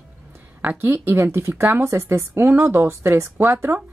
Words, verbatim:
Aquí identificamos, este es uno, dos, tres, cuatro